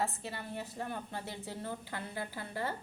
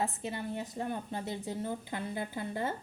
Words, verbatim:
আজকে আমি আসলাম আপনাদের জন্য ঠান্ডা ঠান্ডা